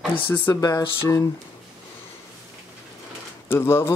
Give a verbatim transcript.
This is Sebastian, the love of